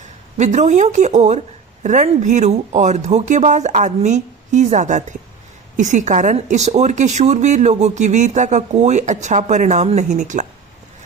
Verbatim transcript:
विद्रोहियों की ओर रणभीरू और धोखेबाज आदमी ही ज्यादा थे। इसी कारण इस ओर के शूरवीर लोगों की वीरता का कोई अच्छा परिणाम नहीं निकला।